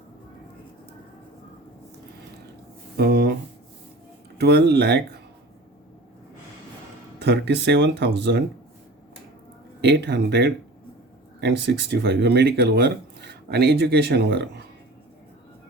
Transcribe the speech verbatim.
twelve lakh thirty-seven thousand eight hundred and sixty-five मेडिकलवर आणि एज्युकेशनवर